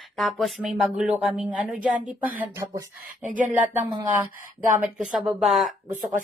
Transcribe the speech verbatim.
Tapos may magulo kaming ano dyan, di pa. Tapos, nandiyan lahat ng mga gamit ko sa baba. Gusto ko